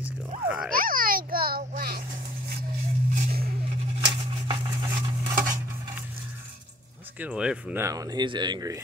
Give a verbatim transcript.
He's going high. I go west. Let's get away from that one. He's angry.